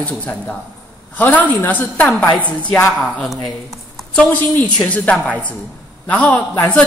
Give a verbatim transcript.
组成的。核糖体呢是蛋白质加 R N A， 中心粒全是蛋白质，然后染色